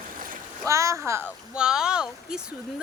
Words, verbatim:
Wow wow কি সুন্দর।